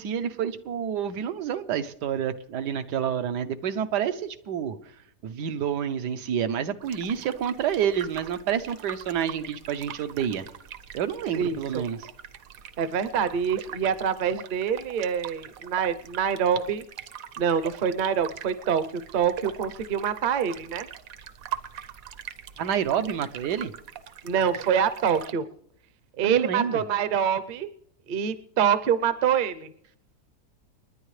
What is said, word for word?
si ele foi, tipo, o vilãozão da história ali naquela hora, né? Depois não aparece, tipo, vilões em si, é mais a polícia contra eles, mas não aparece um personagem que, tipo, a gente odeia. Eu não lembro, Isso. pelo menos. É verdade, e, e através dele, é, Nairobi, não, não foi Nairobi, foi Tóquio. Tóquio conseguiu matar ele, né? A Nairobi matou ele? Não, foi a Tóquio. Ele matou Nairobi e Tóquio matou ele.